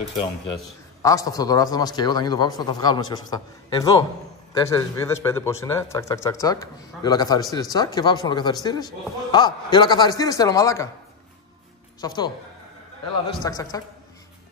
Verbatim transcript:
Δεν ξέρω αν πιάσει. Άστο αυτό τώρα, αυτό μας καίει. Όταν γίνει το βάψιμο θα τα βγάλουμε σιγά αυτά. Εδώ τέσσερις βίδες, πέντε πώς είναι. Τσακ, τσακ, τσακ, τσακ. Οι ολοκαθαριστήρες τσακ και βάψιμο ολοκαθαριστήρες. Α, οι ολοκαθαριστήρες θέλω, μαλάκα. Σε αυτό. Έλα, δες, τσακ, τσακ, τσακ.